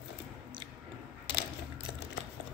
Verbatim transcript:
(no speech)